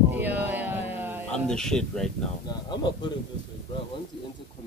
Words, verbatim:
Oh, yeah, yeah, yeah, yeah. I'm the shit right now. Nah, I'm gonna put it this way, bro. Once you enter